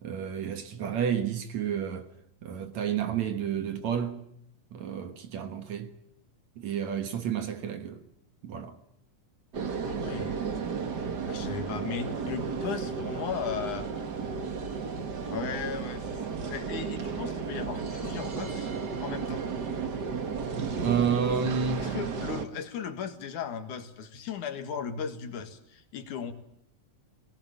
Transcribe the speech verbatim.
Euh, et à ce qui paraît, ils disent que tu as une armée de, de trolls euh, qui gardent l'entrée. Et euh, ils se sont fait massacrer la gueule. Voilà. Je savais pas, mais le boss pour moi. Euh... Ouais, ouais. Et, et tu penses qu'il peut y avoir plusieurs boss en même temps? euh... Est-ce que, le, est-ce que le boss déjà a un boss? Parce que si on allait voir le boss du boss et qu'on